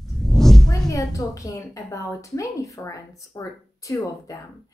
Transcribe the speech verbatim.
When we are talking about many friends or two of them,